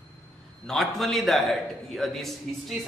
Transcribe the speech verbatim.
Not only that, uh, this history